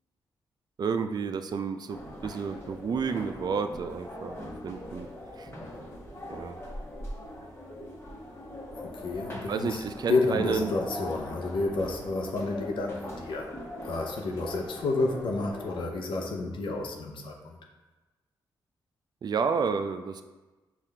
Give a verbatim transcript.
Irgendwie das so so bisschen beruhigende Worte einfach finden. Ja. Okay, und Weiß nicht, ich kenne in der keine Situation, also wie was was waren denn die Gedanken in dir? Hast du dir noch Selbstvorwürfe gemacht oder wie sah's in dir aus zu dem Zeitpunkt? Ja, das